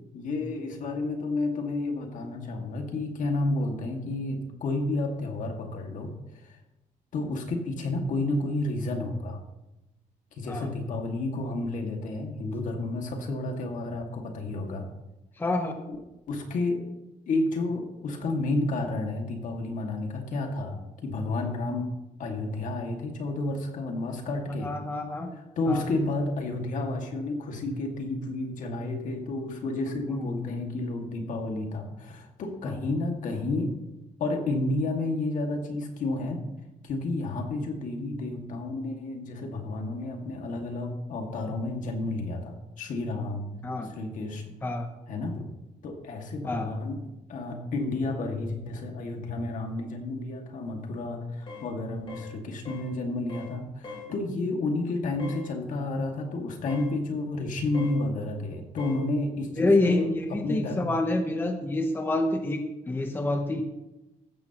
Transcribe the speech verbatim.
ये इस बारे में तो मैं तुम्हें ये बताना चाहूँगा कि क्या नाम बोलते हैं कि कोई भी आप त्योहार पकड़ लो, तो उसके पीछे ना कोई ना कोई रीज़न होगा। कि जैसे हाँ दीपावली को हम ले लेते हैं, हिंदू धर्म में सबसे बड़ा त्योहार है, आपको पता ही होगा। हाँ हाँ। उसके एक जो उसका मेन कारण है दीपावली मनाने का क्या था, कि भगवान राम अयोध्या आए थे चौदह वर्ष का वनवास काट हाँ के। हाँ हाँ तो उसके हाँ। बाद अयोध्या वासियों ने खुशी के दीप वीप जलाए थे, तो उस वजह से भी हम्म, बोलते हैं कि लोग दीपावली था। तो कहीं ना कहीं, और इंडिया में ये ज़्यादा चीज़ क्यों है, क्योंकि यहाँ पे जो देवी देवताओं ने, जैसे भगवानों ने अपने अलग अलग अवतारों में जन्म लिया था, श्री राम, हाँ श्री कृष्ण, हाँ है ना। तो ऐसे हाँ भगवान अ, इंडिया पर ही, जैसे अयोध्या में राम ने जन्म लिया था, मथुरा वगैरह में श्री कृष्ण ने जन्म लिया था। तो ये उन्हीं के टाइम से चलता आ रहा था। तो उस टाइम पे जो ऋषि मुनि वगैरह थे, तो उन्होंने इस मेरा चीज़ को यही ये भी तो अपने एक धर्म। सवाल है मेरा, ये सवाल तो एक ये सवाल तो